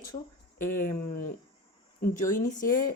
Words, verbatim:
hecho, eh, yo inicié